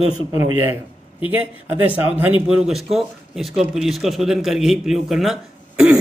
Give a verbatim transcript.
दोष उत्पन्न हो जाएगा। ठीक है, अतः सावधानी पूर्वक इसको इसको इसको शोधन करके ही प्रयोग करना